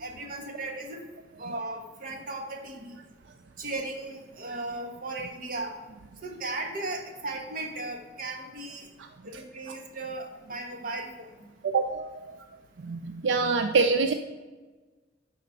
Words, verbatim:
Everyone Saturday is in uh, front of the T V, cheering uh, for India. So that uh, excitement uh, can be replaced uh, by mobile phone. Yeah, television